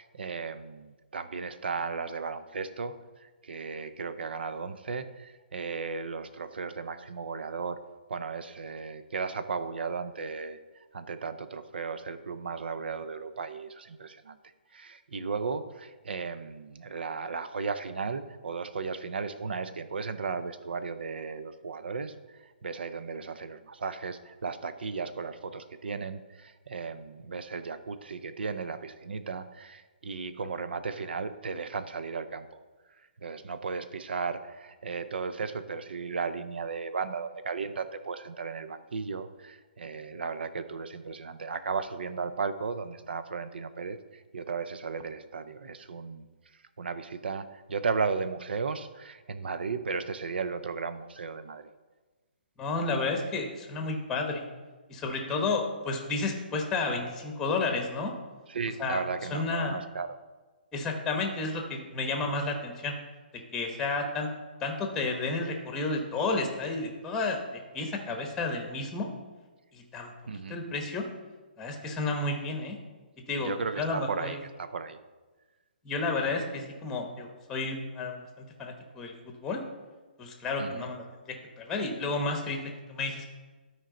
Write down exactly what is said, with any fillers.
Em, también están las de baloncesto, que creo que ha ganado once. Eh, los trofeos de máximo goleador, bueno, es eh, quedas apabullado ante, ante tanto trofeo. Es el club más laureado de Europa y eso es impresionante. Y luego em, la, la joya final, o dos joyas finales, una es que puedes entrar al vestuario de los jugadores, ves ahí donde les hacen los masajes, las taquillas con las fotos que tienen, em, ves el jacuzzi que tiene, la piscinita, y como remate final te dejan salir al campo. Entonces no puedes pisar eh, todo el césped, pero sí la línea de banda donde calientan, te puedes sentar en el banquillo. Eh, la verdad que el tour es impresionante. Acaba subiendo al palco donde está Florentino Pérez y otra vez se sale del estadio. Es un, una visita. Yo te he hablado de museos en Madrid, pero este sería el otro gran museo de Madrid. No, la verdad es que suena muy padre. Y sobre todo, pues dices que cuesta veinticinco dólares, ¿no? O Sí, la sea, verdad que no, no, no es suena caro. exactamente, es lo que me llama más la atención, de que sea tan, tanto te den el recorrido de todo el estadio, de toda, de pieza a cabeza del mismo, y tan poquito Ujú. el precio. La verdad es que suena muy bien, ¿eh? Y te Yo digo, creo que yo a lo está por ahí, mejor, que está por ahí. yo la verdad es que sí, como digo, soy ah, bastante fanático del fútbol, pues claro que no Ujú. me lo tendría que perder. Y luego más que ahorita que tú me dices